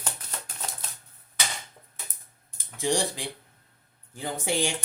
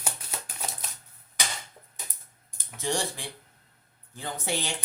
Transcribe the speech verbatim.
judgment. You know what I'm saying?